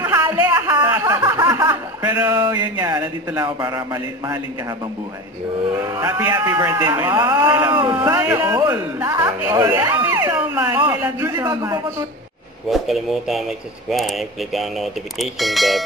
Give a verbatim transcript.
Hali, ha? Pero yun nga, nandito lang ako para mahalin ka habang buhay. Happy, happy birthday, my love. I love you. Sana all. I love you so much. I love you so much. Huwag kalimutan mag-subscribe, click ang notification bell